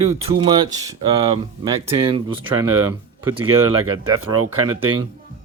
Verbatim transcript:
do too much. Um, Mac ten was trying to put together like a death row kind of thing.